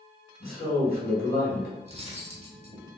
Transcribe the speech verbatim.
So, for the blind.